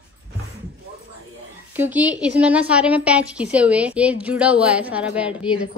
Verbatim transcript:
क्योंकि इसमें ना सारे में पैच घिसे हुए, ये जुड़ा हुआ है सारा बेड। ये देखो